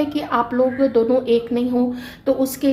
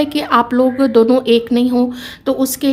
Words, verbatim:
कि आप लोग दोनों एक नहीं हो, तो उसके